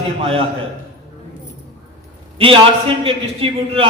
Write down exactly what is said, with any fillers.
आया है। ये आरसीएम के डिस्ट्रीब्यूटर